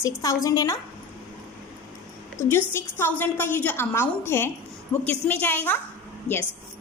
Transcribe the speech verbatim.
six thousand है ना, तो जो सिक्स थाउजेंड का ये जो अमाउंट है वो किस में जाएगा, यस